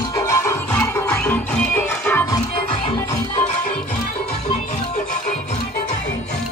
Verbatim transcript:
(no speech)